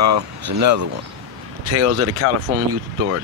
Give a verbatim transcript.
Oh, it's another one. Tales of the California Youth Authority.